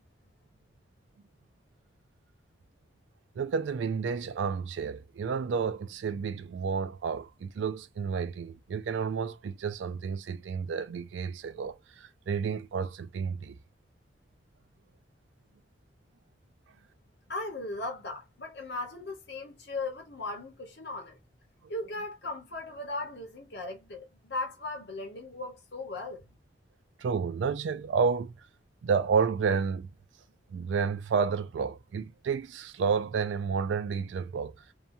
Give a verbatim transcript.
Look at the vintage armchair. Even though it's a bit worn out, it looks inviting. You can almost picture something sitting there decades ago, reading or sipping tea. I love that. But imagine the same chair with modern cushion on it. You get comfort without losing character. That's why blending works so well. True. Now check out the old grand grandfather clock. It ticks slower than a modern digital clock,